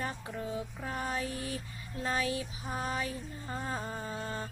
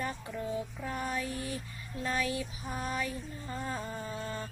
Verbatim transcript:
จะเกลือไกรในภายหน้า